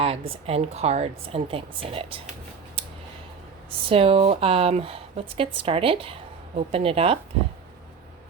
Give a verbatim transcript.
bags and cards and things in it. So um, let's get started. Open it up.